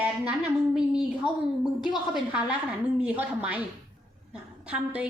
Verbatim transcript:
แบบนั้นนะมึงไม่มีเขามึงคิดว่าเขาเป็นภาระขนาดมึงมีเขาทำไมทำตัวเอง